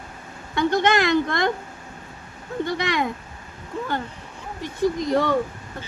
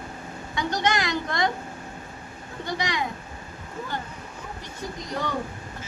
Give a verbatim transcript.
Uncle कहाँ है? Uncle uncle कहाँ है? पिच्चू की हो।